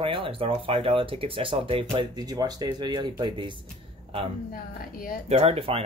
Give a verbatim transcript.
twenty dollars. They're all five dollar tickets. I saw Dave play. Did you watch Dave's video? He played these. Um, Not yet. They're hard to find.